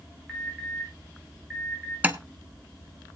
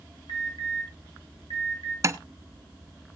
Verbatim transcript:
(no speech)